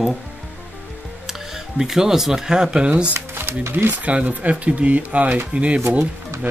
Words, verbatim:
because what happens with this kind of F T D I enabled,